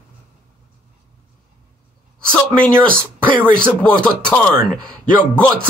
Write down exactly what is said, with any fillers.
Something in your spirit is supposed to turn. Your guts